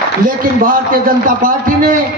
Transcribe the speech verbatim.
लेकिन भारतीय जनता पार्टी ने